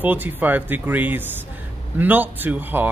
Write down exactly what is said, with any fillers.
forty-five degrees, not too hot.